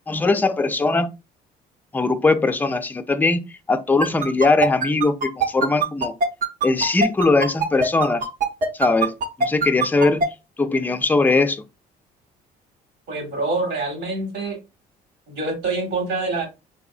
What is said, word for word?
no solo a esa persona o grupo de personas, sino también a todos los familiares, amigos que conforman como el círculo de esas personas, ¿sabes? No sé, quería saber tu opinión sobre eso. Pues, bro, realmente yo estoy en contra de la